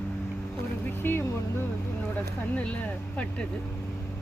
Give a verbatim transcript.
ஒரு விஷயம் ஒன்று என்னோட கண்ணில் பட்டது.